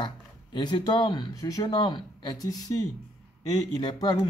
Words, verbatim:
Et cet homme, ce jeune homme, est ici et il est prêt à nous